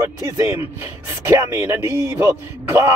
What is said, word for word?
Baptism, scamming and evil. God